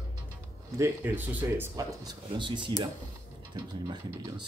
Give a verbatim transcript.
de El Suicide Squad. Escuadrón Suicida. Tenemos una imagen de John